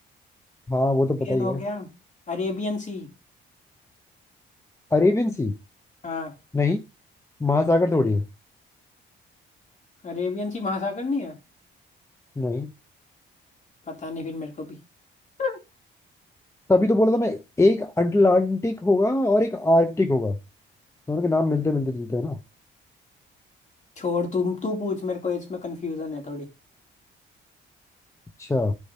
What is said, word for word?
हाँ वो तो पता ये ही हो है। गया। अरेबियन सी। अरेबियन सी? हाँ। नहीं, महासागर थोड़ी है। अरेबियन सी महासागर नहीं है। नहीं। पता नहीं फिर मेरे को भी। तभी तो बोला था मैं, एक अटलांटिक होगा और एक आर्कटिक होगा। दोनों के नाम मिलते मिलते जुलते हैं ना। छोड़, तुम तू पूछ, मेरे को इसमें कंफ्यूजन है थोड़ी। अच्छा,